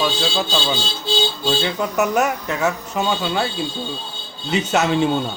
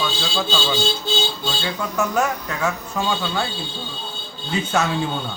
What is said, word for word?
পরিষ্কার করতে পারবেন, পরিষ্কার করতে পারলে টাকার সমস্যা নাই, কিন্তু লিখছে আমি নিব না।